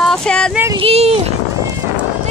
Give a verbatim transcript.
Fernerie.